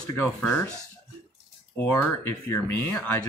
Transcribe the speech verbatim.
to go first, or if you're me, I just